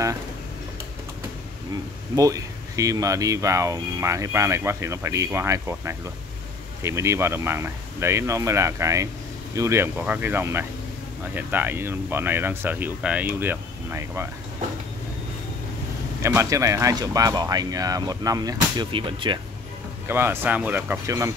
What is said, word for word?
bụi khi mà đi vào màng HEPA này các bác thì nó phải đi qua hai cột này luôn thì mới đi vào được màng này. Đấy nó mới là cái ưu điểm của các cái dòng này. Và hiện tại những bọn này đang sở hữu cái ưu điểm này các bạn ạ. Em bán chiếc này hai triệu ba bảo hành một năm nhé, chưa phí vận chuyển. Các bác ở xa mua đặt cọc trước năm